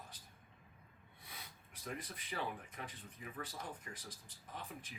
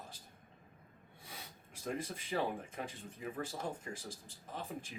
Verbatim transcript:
Studies have shown that countries with universal healthcare systems often achieve